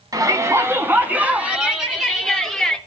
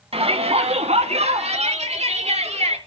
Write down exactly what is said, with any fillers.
(no speech)